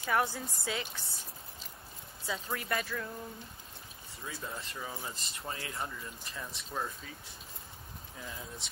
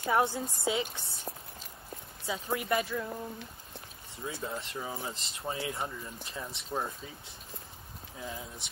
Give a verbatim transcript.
two thousand six. It's a three bedroom. Three bathroom. It's twenty-eight hundred ten square feet. And it's